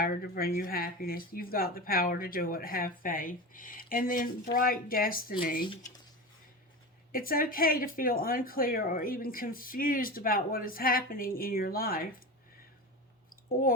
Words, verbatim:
To bring you happiness. You've got the power to do it. Have faith. And then bright destiny. It's okay to feel unclear or even confused about what is happening in your life. Or